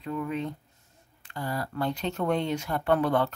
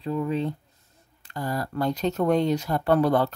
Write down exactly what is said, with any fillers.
jewelry. Uh, my takeaway is have fun with all